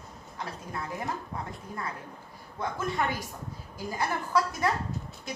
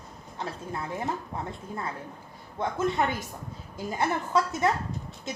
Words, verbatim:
عملت هنا علامه وعملت هنا علامه، واكون حريصه ان انا الخط ده